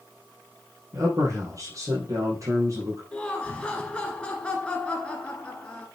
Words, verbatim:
The upper house sent down terms of a